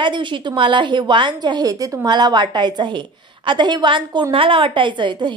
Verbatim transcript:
त्या दिवशी तुम्हाला हे वाण जे आहे ते तुम्हाला वाटायचं आहे. आता हे वाण कोणाला वाटायचं आहे तर